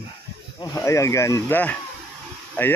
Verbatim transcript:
Oh, ay, ang ganda.